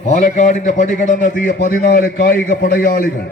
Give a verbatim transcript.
പാലക്കാടിന്റെ പടികടന്നെത്തിയ പതിനാല് കായിക പടയാളികൾ